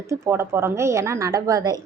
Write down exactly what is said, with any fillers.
எடுத்து போட போகிறோங்க. ஏன்னா நடைபாதை